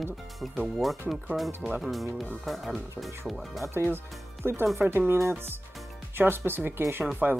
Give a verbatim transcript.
the working current eleven milliampere, I'm not really sure what that is. Sleep time thirty minutes. Charge specification five